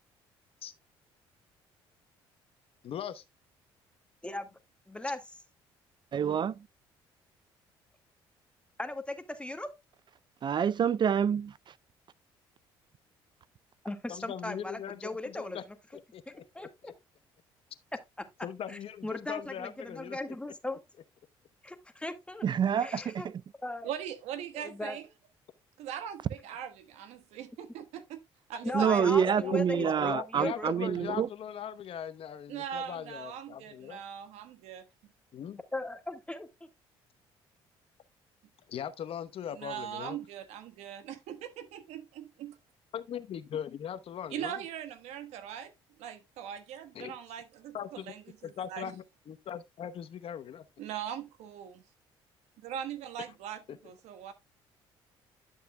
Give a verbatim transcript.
بلس يا بلس. ايوه انا قلت لك انت في يوروب. اي سم تايم سم تايم مالك متجول انت ولا شنو؟ مرتاح شكلك كده ما قاعد تقول صوت. What do you what do you guys say? Because I don't speak Arabic honestly. No, no you have to me. Uh, I'm, I'm in you have to learn Arabic. No, no, I'm good. No, I'm good. Hmm? You have to learn too. No, probably, I'm good. I'm good. What would be good? You have to learn. You know, here in America, right? Like Kawaja, they don't like the languages. You have to speak Arabic. No, I'm cool. They don't even like black people, so what?